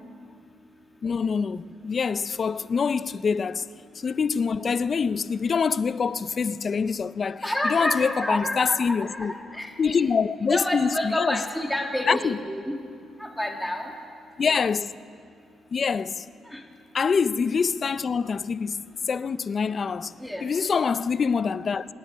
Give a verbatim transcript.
No, no, no. Yes, for t- know it today that sleeping too much, there's a way you sleep. You don't want to wake up to face the challenges of life. You don't want to wake up and you start seeing your food. Thinking of You don't those want to things. wake up and Yes. see that That is, baby. How about now? yes. Yes. At least the least time someone can sleep is seven to nine hours. If you see Yes. someone sleeping more than that,